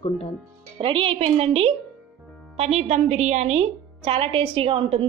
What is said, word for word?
Ready అయిపోయిందండి పన్నీర్ దమ్ బిర్యానీ. చాలా టేస్టీగా ఉంటుంది.